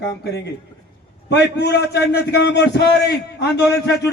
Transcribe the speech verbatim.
काम करेंगे। भाई पूरा चन्नत गांव और सारे आंदोलन से जुड़े